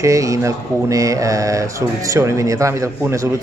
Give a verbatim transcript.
in alcune eh, soluzioni, quindi tramite alcune soluzioni